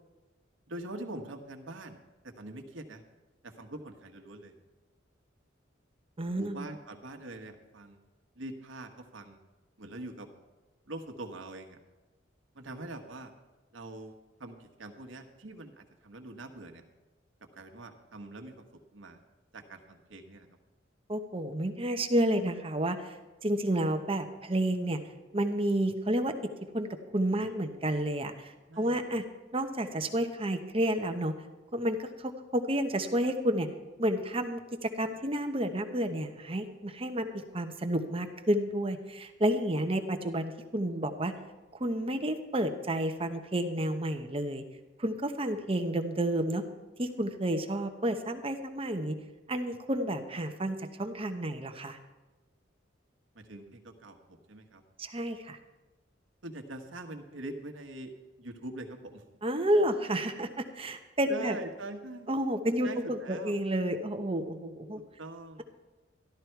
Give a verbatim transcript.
โดยเฉพาะที่ผมทำการบ้านแต่ตอนนี้ไม่เครียดนะแต่ฟังเพื่อผ่อนคลายล้วนๆเลยอืถูบ้านกมวาดบ้านเอยเนี่ยฟังรีดผ้าก็ฟังเหมือนเราอยู่กับโลกส่วนตัวของเราเองอะมันทำให้แบบว่าเราทำกิจกรรมพวกเนี้ยที่มันอาจจะทำแล้วดูน่าเบื่อเนี่ยกลับกลายเป็นว่าทำแล้วมีความสุขขึ้นมาจากการฟังเพลงเนี่ยแหละครับโอ้โฮไม่น่าเชื่อเลยนะคะว่าจริงๆแล้วแบบเพลงเนี่ยมันมีเขาเรียกว่าอิทธิพลกับคุณมากเหมือนกันเลยอะเพราะว่าอะนอกจากจะช่วยคลายเครียดแล้วเนาะก็มันก็เขาเขาก็ยังจะช่วยให้คุณเนี่ยเหมือนทำกิจกรรมที่น่าเบื่อๆเนี่ยให้ให้มันมีความสนุกมากขึ้นด้วยแล้วอย่างเงี้ยในปัจจุบันที่คุณบอกว่าคุณไม่ได้เปิดใจฟังเพลงแนวใหม่เลยคุณก็ฟังเพลงเดิมๆเนาะที่คุณเคยชอบเปิดซ้ำไปซ้ำมาอย่างงี้ อันนี้คุณแบบหาฟังจากช่องทางไหนเหรอคะหมายถึงเพลงเก่าๆของผมใช่ไหมครับใช่ค่ะส่วนใหญ่จะสร้างเป็น เพลย์ลิสต์ ไว้ในยูทูบเลยครับผมอ๋อเหรอคะเป็นใช่แบบใช่โอ้โฮเป็นยูทูบของตัวๆง่ายสุดแล้วเองเลยโอ้โฮๆๆถูกต้อง